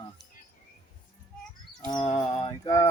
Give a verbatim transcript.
ఇంకా